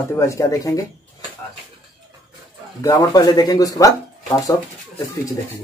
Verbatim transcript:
आज क्या देखेंगे, ग्रामर पहले देखेंगे, उसके बाद पार्ट्स ऑफ स्पीच देखेंगे।